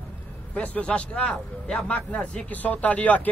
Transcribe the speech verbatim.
Por isso que eu acho que ah, é a maquinazinha que solta ali, ó.